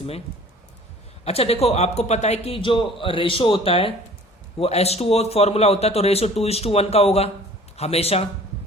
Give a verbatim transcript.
में। अच्छा देखो, आपको पता है कि जो रेशो होता है वो एच टू ओ फॉर्मूला होता है, तो ratio two is to one का होगा हमेशा।